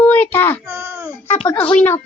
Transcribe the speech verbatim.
Wait ha. Ah, pag ako'y na